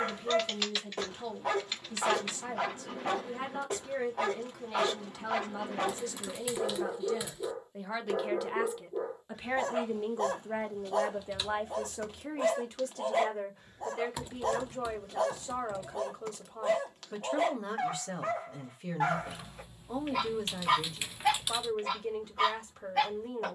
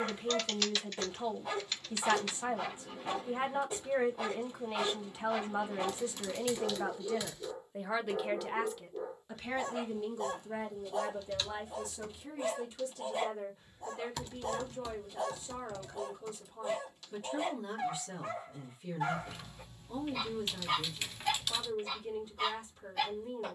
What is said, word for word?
The painful news had been told, he sat in silence. He had not spirit or inclination to tell his mother and sister anything about the dinner. They hardly cared to ask it. Apparently, the mingled thread in the web of their life was so curiously twisted together that there could be no joy without sorrow coming close upon it. But trouble not yourself, and fear nothing. Only do as I bid you. Father was beginning to grasp her and lean